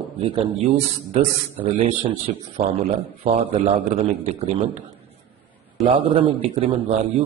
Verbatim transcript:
we can use this relationship formula for the logarithmic decrement. Logarithmic decrement value